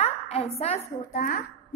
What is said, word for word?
एहसास होता